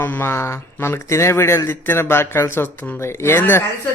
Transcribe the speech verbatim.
అమ్మా మనకు తినే వీడియోలు తినే బాగా కలిసి వస్తుంది ఏంది